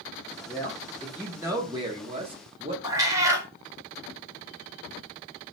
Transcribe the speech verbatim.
Well, if you'd known where he was, what...